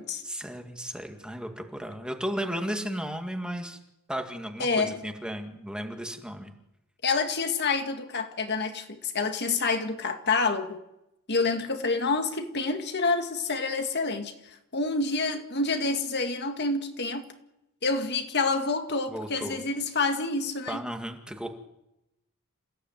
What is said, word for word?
Seven Seconds. Ai, vou procurar. Eu tô lembrando desse nome, mas tá vindo alguma coisa assim. É, Eu falei, ai, lembro desse nome. ela tinha saído do cat... é da Netflix. Ela tinha saído do catálogo e eu lembro que eu falei, nossa, que pena que tiraram essa série, ela é excelente. Um dia, um dia desses aí, não tem muito tempo, eu vi que ela voltou, porque às vezes Voltou. eles fazem isso, Tá, né? aham, ficou